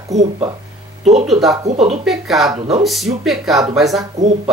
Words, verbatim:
culpa. Todo, da culpa do pecado, não em si o pecado, mas a culpa.